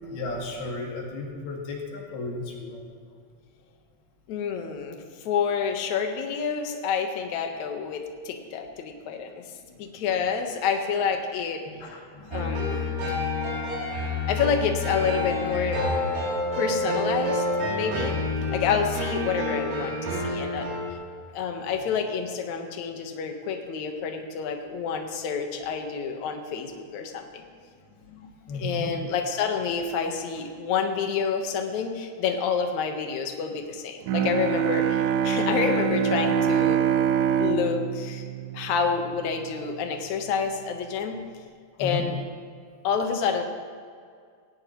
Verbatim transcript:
Yeah, sure. Uh, do you prefer TikTok or Instagram? Mm, for short videos, I think I'd go with TikTok to be quite honest, because I feel like it. Um, I feel like it's a little bit more personalized, maybe. Like I'll see whatever I want to see, and then um, I feel like Instagram changes very quickly according to like one search I do on Facebook or something. And Mm-hmm. like suddenly if I see one video of something, then all of my videos will be the same. Like I remember I remember trying to look how would I do an exercise at the gym, and Mm-hmm. all of a sudden